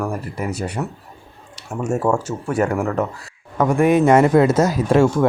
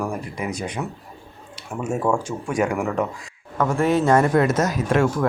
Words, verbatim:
ഇട്ടതിന് ശേഷം നമ്മളിത് കുറച്ച് ഉപ്പ് ചേർക്കുന്നുണ്ട് കേട്ടോ. അപ്പോൾ ഇത് ഞാനിപ്പോൾ എടുത്ത ഇത്ര ഉപ്പ്